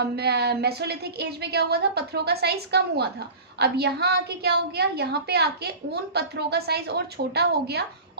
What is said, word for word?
Mesolithic as में क्या हुआ था, पत्थरों का साइज कम हुआ था। अब यहाँ आके क्या हो गया, यहाँ पे आके उन पत्थरों का साइज और छोटा हो गया